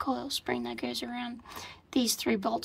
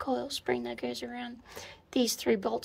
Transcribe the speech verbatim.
coil spring that goes around these three bolts